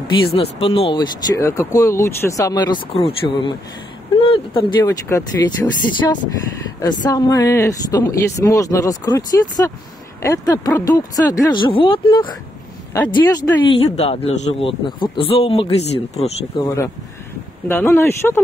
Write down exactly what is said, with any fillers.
Бизнес по новой, какой лучше, самый раскручиваемый? Ну, там девочка ответила, сейчас самое, что если можно раскрутиться, это продукция для животных, одежда и еда для животных. Вот зоомагазин, проще говоря. Да, ну, ну еще там